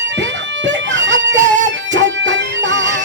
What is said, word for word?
(no speech)